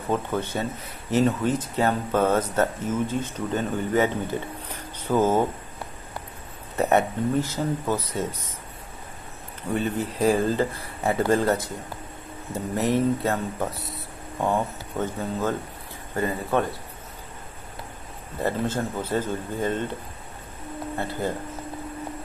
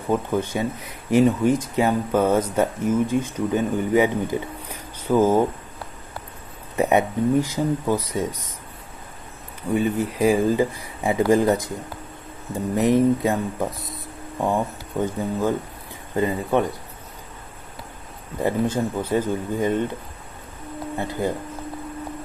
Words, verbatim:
Fourth question, in which campus the U G student will be admitted? So the admission process will be held at Belgachi, the main campus of West Bengal Veterinary College. The admission process will be held at here.